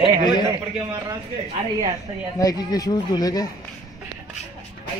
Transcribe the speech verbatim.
थप्पड़ क्या मार रहा है? अरे ये नाइकी के शूज धुले के